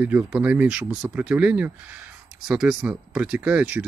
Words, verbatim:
идет по наименьшему сопротивлению, соответственно, протекая через